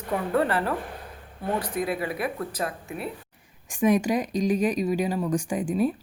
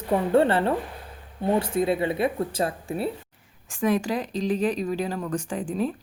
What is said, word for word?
ಕೊಂಡು ನಾನು ಮೂರು ಸೀರೆಗಳಿಗೆ ಕುಚ್ಚಾಕ್ತೀನಿ. ಸ್ನೇಹಿತರೆ, ಇಲ್ಲಿಗೆ ಈ ವಿಡಿಯೋನ ಮುಗಿಸ್ತಾ ಇದ್ದೀನಿ.